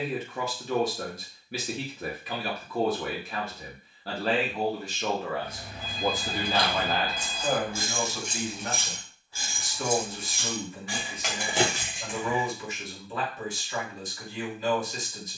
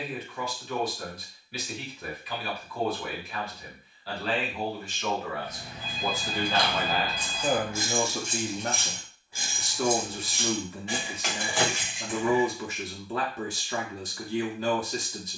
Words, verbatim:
he had crossed the door-stones, Mister Heathcliff, coming up the causeway, encountered him, and laying hold of his shoulder, asked, "What's to do now, my lad?" Oh, it was no such easy matter. The stones were smooth and neatly cemented, and the rose bushes and blackberry stragglers could yield no assistance